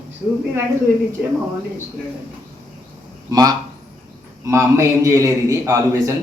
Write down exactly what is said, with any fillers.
చూపినాక చూపించే మా వాళ్ళు వేసుకున్నాడు. మా మా అమ్మ ఏం చేయలేదు ఇది ఆలు బేసన్